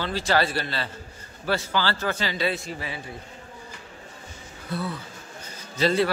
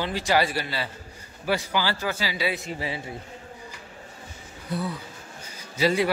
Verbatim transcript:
Phone भी charge करना है, बस पाँच परसेंट है इसकी बैटरी। जल्दी